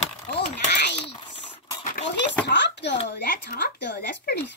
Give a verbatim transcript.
Oh, nice. Oh, his top, though. That top, though. That's pretty